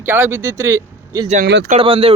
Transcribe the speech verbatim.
ಕೆಳಗೆ ಬಿದ್ದಿತ್ರಿ ಇಲ್ಲಿ ಜಂಗ್ಲದ ಕಡೆ ಬಂದೇವಿ